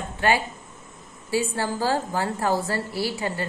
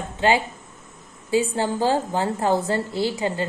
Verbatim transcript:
Subtract this number one thousand eight hundred